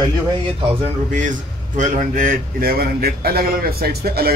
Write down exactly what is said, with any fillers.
value है ये thousand rupees, twelve hundred, eleven hundred, अलग अलग वेबसाइट्स पे अलग